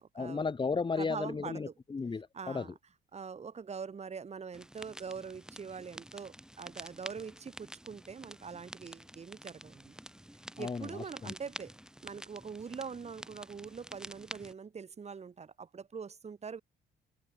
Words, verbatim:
ఒక ఆహ్, మన గౌరవ మర్యాదల ప్రభావం మీద మన పడదు. కుటుంబం మీద ఆ! పడదు. ఆహ్, ఒక గౌర మర్య మనం ఎంతో గౌరవిచ్చి వాళ్ళు ఎంతో అద గౌరవిచ్చి పుచ్చుకుంటే మనకు అలాంటివి ఏమీ జరగవండి. అవును. ఎప్పుడు మనం వాస్తవం. అంటే పె మనకు ఒక ఊర్లో ఉన్నామనుకో, ఒక ఊర్లో పది మంది, పదిహేను మంది తెలిసిన వాళ్ళుంటారు. అప్పుడప్పుడు వస్తుంటారు.